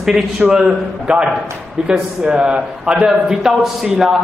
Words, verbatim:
spiritual guard, because uh, other without sila